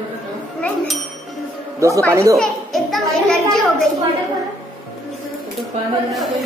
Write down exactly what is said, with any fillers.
नहीं दोस्तों पानी दो, एकदम एलर्जी हो गई।